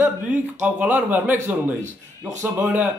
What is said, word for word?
Büyük kavgalar vermek zorundayız. Yoksa böyle